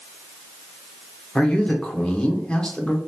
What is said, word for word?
Are you the queen? Asked the girl.